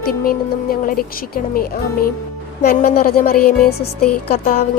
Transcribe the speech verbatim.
തിന്മയിൽ നിന്നും ഞങ്ങളെ രക്ഷിക്കണമേ. ആമേൻ. നന്മ നിറഞ്ഞ മറിയമേ, സ്വസ്തി, കർത്താവ്